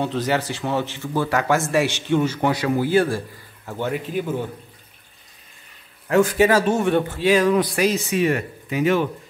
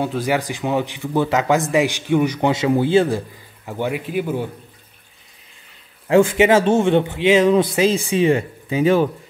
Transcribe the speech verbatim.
ponto zero, vocês eu tive que botar quase dez quilos de concha moída, agora equilibrou. Aí eu fiquei na dúvida, porque eu não sei se, entendeu?